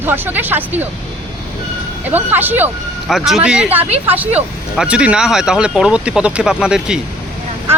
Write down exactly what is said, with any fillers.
ধর্ষকের শাস্তি হোক এবং ফাঁসি হোক। আর যদি দাবি ফাঁসি হোক। আর যদি না হয় তাহলে পরবর্তী পদক্ষেপ আপনাদের কি?